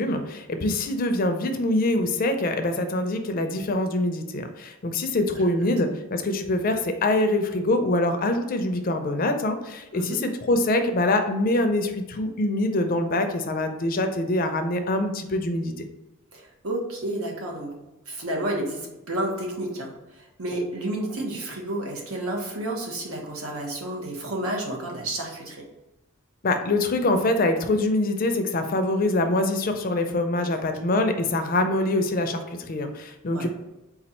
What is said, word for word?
Et puis s'il devient vite mouillé ou sec, eh ben, ça t'indique la différence d'humidité, hein. Donc si c'est trop humide, bah, ce que tu peux faire, c'est aérer le frigo ou alors ajouter du bicarbonate, hein. Et si c'est trop sec, bah là, mets un essuie-tout humide dans le bac et ça va déjà t'aider à ramener un petit peu d'humidité. OK, d'accord, donc finalement, il existe plein de techniques, hein. Mais l'humidité du frigo, est-ce qu'elle influence aussi la conservation des fromages ou encore de la charcuterie? Bah, le truc en fait avec trop d'humidité, c'est que ça favorise la moisissure sur les fromages à pâte molle et ça ramollit aussi la charcuterie, hein. Donc Ouais.